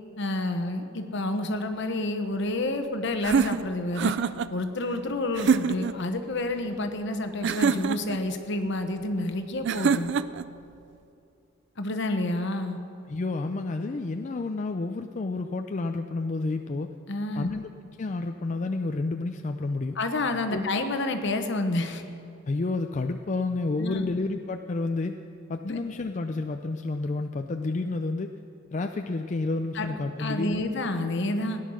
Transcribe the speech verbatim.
அ இப்ப அவங்க சொல்ற மாரி ஒரே ஃபுட்டா எல்லாரும் சாப்பிடுறது வேற. ஒருத்தர் ஒருத்தர் ஒரு ஒரு ஃபுட்டு. அதுக்கு வேற நீங்க பார்த்தீங்கன்னா, சம்டைம்ஸ்லாம் ஜூஸு, ஐஸ்கிரீமு அது இதுன்னு நெறைய போகும். அப்படிதான் இல்லையா? ஐயோ! ஆமாங்க. அது என்ன ஆகும்னா, ஒவ்வொருத்தரும் ஒவ்வொரு ஹோட்டல்ல ஆர்டர் பண்ணும்போது, இப்போ ஆ. பன்னெண்டு மணிக்கே ஆர்டர் பண்ணா தான் நீங்க ஒரு ரெண்டு மணிக்கு சாப்பிட முடியும். அதான், அதான் அந்த டைம தான் நான் பேச வந்தேன். ஐயோ! அது கடுப்பாகுங்க. ஒவ்வொரு ம். டெலிவரி பார்ட்னர் வந்து பத்து வே நிமிஷம்னு காட்டுச்சு. சரி பத்து நிமிஷத்துல வந்துருவான்னு பார்த்தா, திடீர்னு அது வந்து டிராஃபிக்ல இருக்கேன் இருபது அ நிமிஷம்னு காட்டும். திடீர்னு அதேதான், அதேதான்.